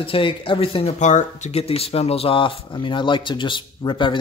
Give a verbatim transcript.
To take everything apart to get these spindles off. I mean, I like to just rip everything